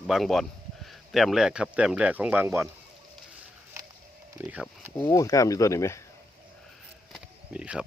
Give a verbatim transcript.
บางบอนแต้มแรกครับแต้มแรกของบางบอนนี่ครับโอ้งามอยู่ตัวนี้ไหมนี่ครับ